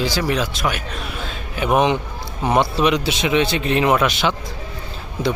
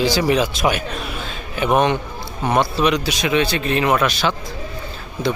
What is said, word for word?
দিয়েছে মিরাজ ছয় এবং মতলবের উদ্দেশ্যে রয়েছে গ্রিন ওয়াটার সাত।